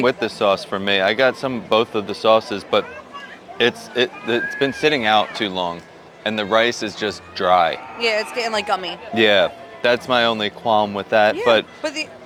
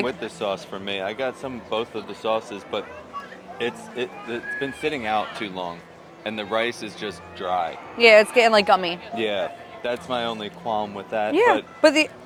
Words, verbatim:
with the sauce for me. I got some both of the sauces, but it's it it's been sitting out too long, and the rice is just dry. Yeah, it's getting like gummy. Yeah, that's my only qualm with that. Yeah, but, but the